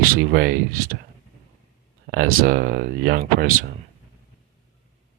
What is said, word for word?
actually raised as a young person.